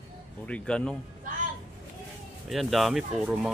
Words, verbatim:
Oregano. Ayan, dami. Puro mga